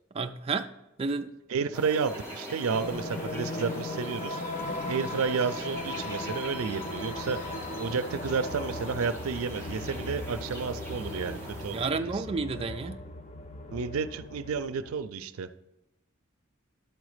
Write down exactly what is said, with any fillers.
Ha? Ne dedin? Airfryer'ı aldık işte. Yağda mesela patates kızartması seviyoruz. Airfryer yağsız olduğu için mesela öyle yiyebiliyor. Yoksa ocakta kızarsan mesela hayatta yiyemez. Yese bile akşama hasta olur yani. Kötü olur. Yaren ne oldu mideden ya? Mide, tüp mide ameliyatı oldu işte.